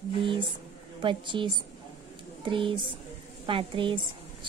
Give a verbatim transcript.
વીસ, પચીસ, ત્રીસ, પાંત્રીસ,